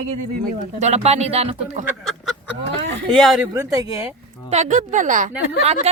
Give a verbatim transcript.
ದೊಡ್ಡಪ್ಪ ನಿಧಾನ ಕುತ್ಕೋ ಯಾವ್ರಿಬ್ರು ತೆಗಿ ತಗದ್ಬಲ್ಲ